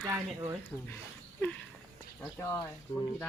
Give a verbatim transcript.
ยายไม่เอ้ยจ้าจอย